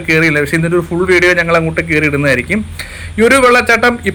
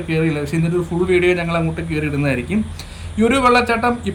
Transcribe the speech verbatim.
കയറിയില്ല. പക്ഷേ ഇതിൻ്റെ ഒരു ഫുൾ വീഡിയോ ഞങ്ങൾ അങ്ങോട്ട് കയറി ഇടുന്നതായിരിക്കും. ഈ ഒരു വെള്ളച്ചാട്ടം